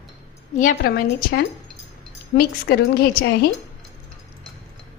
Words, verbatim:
याप्रमाणे छान मिक्स करून घ्यायचे आहे।